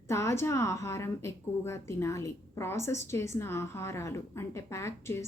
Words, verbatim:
తాజా ఆహారం ఎక్కువగా తినాలి. ప్రాసెస్ చేసిన ఆహారాలు అంటే ప్యాక్ చేసిన